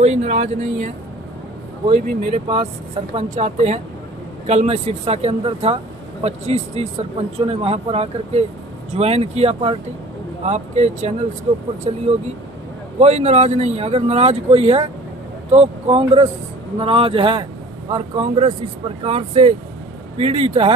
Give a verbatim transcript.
कोई नाराज नहीं है, कोई भी। मेरे पास सरपंच आते हैं। कल मैं सिरसा के अंदर था, पच्चीस तीस सरपंचों ने वहां पर आकर के ज्वाइन किया पार्टी। आपके चैनल्स के ऊपर चली होगी। कोई नाराज नहीं है। अगर नाराज कोई है तो कांग्रेस नाराज है, और कांग्रेस इस प्रकार से पीड़ित है।